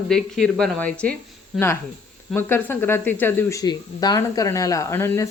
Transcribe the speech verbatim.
मध्ये खीर बनवायची नाही. मकर संक्रांतीच्या दिवशी दान करण्याला अनन्य